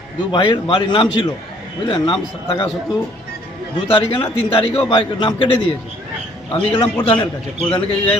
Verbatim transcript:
দু ভাইয়ের বাড়ির নাম ছিল, বুঝলেন, নাম থাকা সত্ত্বেও দু তারিখে না তিন তারিখেও নাম কেটে দিয়েছে। আমি গেলাম প্রধানের কাছে, প্রধানের কাছে যাই